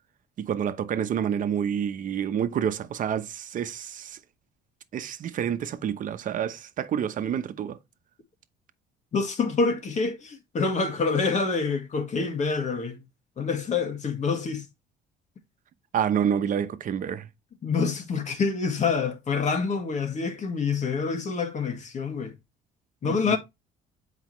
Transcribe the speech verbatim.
y cuando la tocan es de una manera muy, muy curiosa. O sea, es, es, es diferente esa película. O sea, está curiosa. A mí me entretuvo. No sé por qué, pero me acordé de Cocaine Bear, güey. Con esa hipnosis. Ah, no, no vi la de Cocaine Bear. No sé por qué, o sea, fue random, güey. Así es que mi cerebro hizo la conexión, güey. No me la